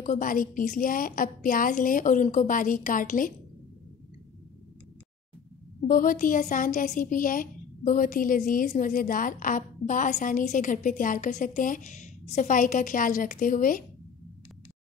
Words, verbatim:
को बारीक पीस लिया है। अब प्याज लें और उनको बारीक काट लें। बहुत ही आसान रेसिपी है, बहुत ही लजीज मज़ेदार, आप बआसानी से घर पे तैयार कर सकते हैं, सफाई का ख्याल रखते हुए।